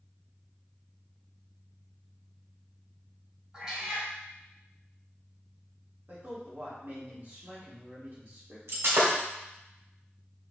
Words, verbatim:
By totoo ah, may needs schmeichelen oer missing script.